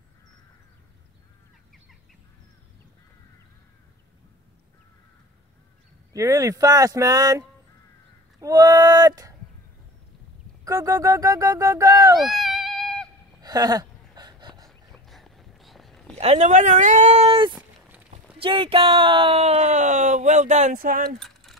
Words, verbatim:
You're really fast, man. What? Go, go, go, go, go, go, go! And the winner is Jacob! Well done, son.